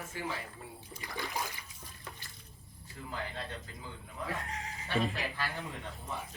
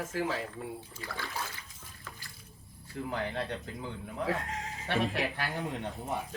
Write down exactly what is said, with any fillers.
ถ้าซื้อใหม่มันกี่บาทซื้อใหม่น่าจะเป็นหมื่นนะมั้งถ้ามันแปดครั้งก็หมื่นอ่ะผมว่า